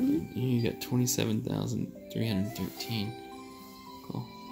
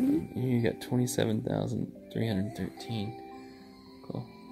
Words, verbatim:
You got twenty-seven thousand three hundred thirteen. Cool.